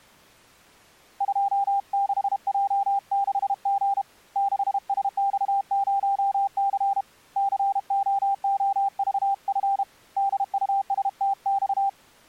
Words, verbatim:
(no speech)